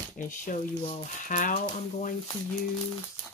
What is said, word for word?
and show you all how I'm going to use